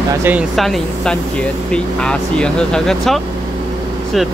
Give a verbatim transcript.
来，先迎三菱三捷 D R C 原色这个车。